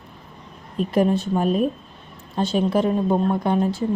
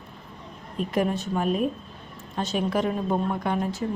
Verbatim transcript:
ఇక్కడ నుంచి మళ్ళీ ఆ శంకరుని బొమ్మ కాడ నుంచి